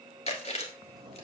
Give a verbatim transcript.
(no speech)